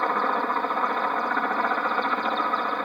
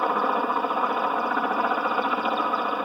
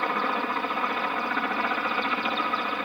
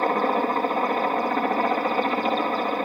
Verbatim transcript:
(no speech)